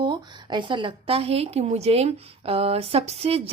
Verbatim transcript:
ऐसा लगता है कि मुझे सबसे